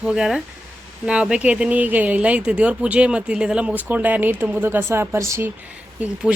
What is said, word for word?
ಹೋಗ್ಯಾರ. ನಾ ಒಬ್ಬಾಕೆ ಇದ್ದೀನಿ. ಈಗ ಎಲ್ಲ ಇತ್ತು ದೇವ್ರ ಪೂಜೆ ಮತ್ತು ಇಲ್ಲೆಲ್ಲ ಮುಗಿಸ್ಕೊಂಡೆ, ನೀರು ತುಂಬೋದು, ಕಸ ಪರಿಸಿ ಈಗ ಪೂಜೆ